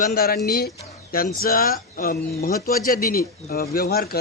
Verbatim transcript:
दुकानदारांनी त्यांचा महत्त्वाच्या दिनी व्यवहार